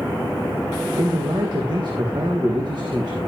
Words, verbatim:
In the light of these profound religious teachings,